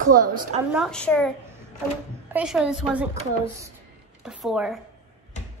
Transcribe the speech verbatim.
closed. I'm not sure. I'm pretty sure this wasn't closed before.